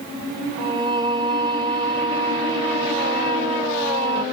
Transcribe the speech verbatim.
(no speech)